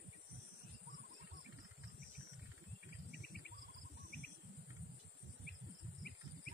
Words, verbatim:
(no speech)